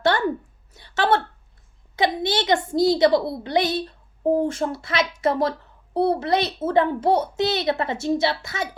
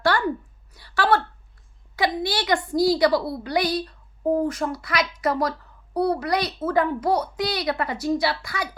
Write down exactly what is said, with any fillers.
tân có một cần ni cái nghi cái bộ u play u song thạch cái một u play u đang bộ ti cái ta cái chính ra thạch